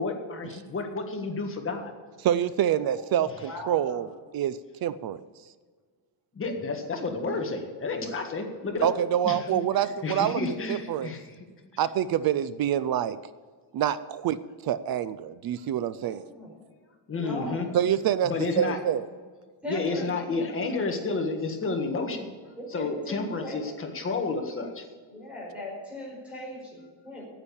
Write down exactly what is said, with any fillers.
What are you, what what can you do for God? So you're saying that self-control is temperance? Yeah, that's that's what the word says. That ain't what I say. Look at okay, no, well, well, when I when I look at temperance, I think of it as being like not quick to anger. Do you see what I'm saying? Mm-hmm. So you're saying that's but the it's same not, thing? Yeah, it's not. Yeah, anger is still it's still an emotion. So temperance is control of such. Yeah, that temptation.